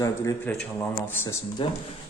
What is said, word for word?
Düzəldilib pilləkənlərin alt hissəsində.